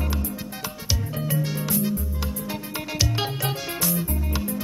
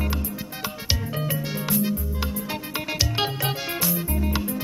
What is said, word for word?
(no speech)